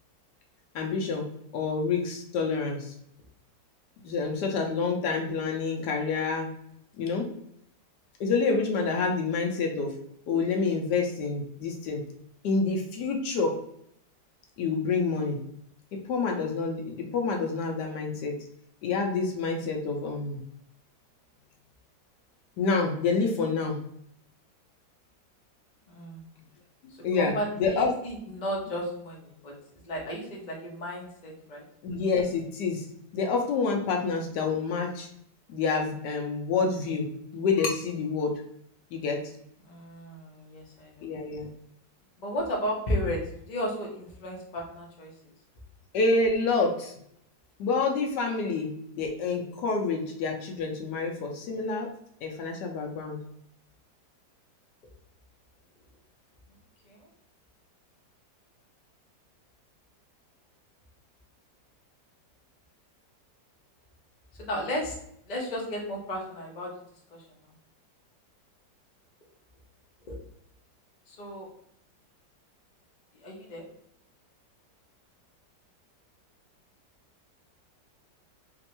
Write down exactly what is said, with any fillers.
ambition or risk tolerance, um, such as long time planning, career, you know. It's only a rich man that have the mindset of, oh, let me invest in this thing. In the future, it will bring money. A poor man does not the poor man does not have that mindset. He have this mindset of um now, they live for now. Mm. So Yeah. They compatibility have is not just money, but it's like, are you saying it's like a mindset, right? Yes, it is. They often want partners that will match their um worldview, the way they see the world. You get? Mm, yes, I know. Yeah, yeah. But what about parents? Do they also influence partner choices? A lot. Wealthy family they encourage their children to marry for similar uh, financial background. Okay. So now let's let's just get more personal about this discussion now. So are you there?